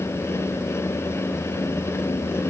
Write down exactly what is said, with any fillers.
(no speech)